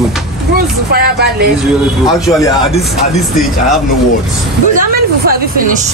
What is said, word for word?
Bruce, fire ballet. Actually, at this at this stage, I have no words. Bruce, how many people have you finished?